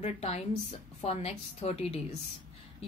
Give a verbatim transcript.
one hundred times for next thirty days.